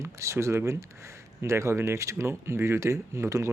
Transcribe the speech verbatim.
সুস্থ থাকবেন। দেখা হবে নেক্সট কোনো ভিডিওতে নতুন